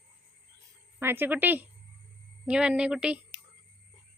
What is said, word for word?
മാച്ചിക്കുട്ടി ഇനി വന്നേ കുട്ടി.